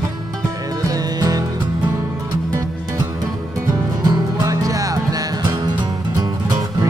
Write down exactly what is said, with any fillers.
Watch out now.